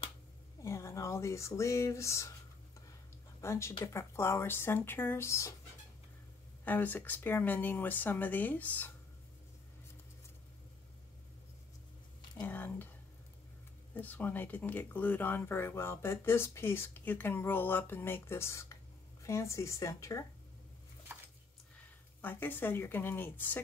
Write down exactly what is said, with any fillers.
And all these leaves, a bunch of different flower centers. I was experimenting with some of these. And this one I didn't get glued on very well, but this piece you can roll up and make this fancy center. Like I said, you're going to need six